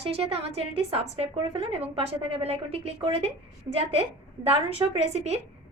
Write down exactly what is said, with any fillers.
সেই সাথে আমার চ্যানেলটি সাবস্ক্রাইব করে ফেলুন এবং পাশে থাকা বেল আইকনটি ক্লিক করে দিন যাতে দারুণ সব রেসিপির